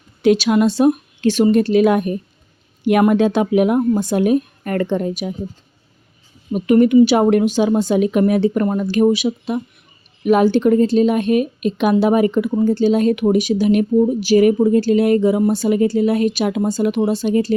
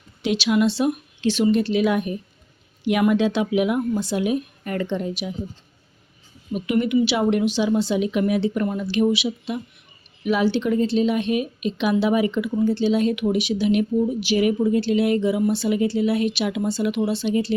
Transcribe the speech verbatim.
ते छान असं किसून घेतलेलं आहे. यामध्ये आता आपल्याला मसाले ॲड करायचे आहेत. मग तुम्ही तुमच्या आवडीनुसार मसाले कमी अधिक प्रमाणात घेऊ शकता. लाल तिखट घेतलेला आहे, एक कांदा बारीक कट करून घेतलेला आहे, थोडीशी धनेपूड, जिरेपूड घेतलेली आहे, गरम मसाला घेतलेला आहे, चाट मसाला थोडासा घेतलेला